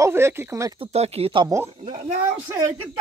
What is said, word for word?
Vou ver aqui como é que tu tá aqui, tá bom? Não, não sei que tá.